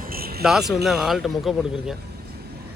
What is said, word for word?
Toss வந்து நான் ஆள்கிட்ட மொக்க போட்டுக்கிருக்கேன்.